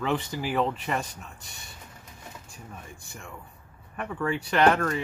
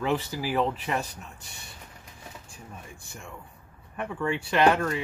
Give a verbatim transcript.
roasting the old chestnuts tonight. So have a great Saturday.